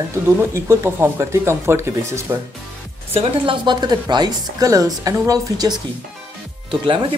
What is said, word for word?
तो दोनों equal perform करते हैं कंफर्ट के बेसिस पर। सेवेंथ एंड लास्ट बात करते हैं price, colours and overall features की। तो ग्लैमर के